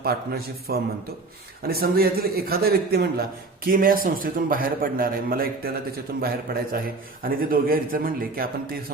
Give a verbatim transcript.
Partnership firm म्हणतो. आणि समजा यातील एखादा व्यक्ती म्हटला की मी या संस्थेतून बाहेर पडणार आहे, मला एकट्याला त्याच्यातून बाहेर पडायचं आहे, आणि ते दोघे जर म्हणले की आपण ते